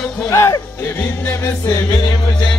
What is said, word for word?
Evinde mi sevini mi